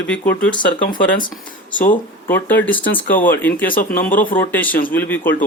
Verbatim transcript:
be equal to its circumference. So total distance covered in case of number of rotations will be equal to